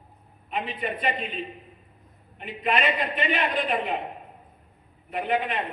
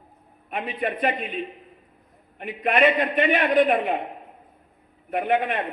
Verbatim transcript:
आम्ही चर्चा केली आणि कार्यकर्त्यांनी आग्रह धरला धरला का नाही